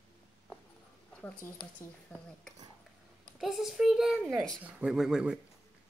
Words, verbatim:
About to use my teeth for like. This is freedom. No, it's not. Wait, wait, wait, wait.